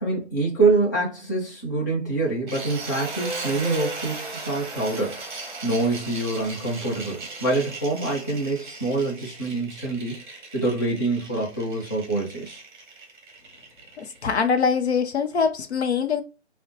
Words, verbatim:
I mean, equal access is good in theory, but in practice, many options are crowded, noisy, or uncomfortable. While at home, I can make small adjustments instantly without waiting for approvals or policies. Standardizations helps maintain